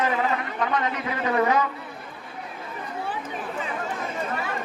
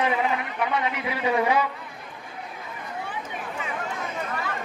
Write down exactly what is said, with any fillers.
நன்றி தெரிவித்து வருகிறோம்.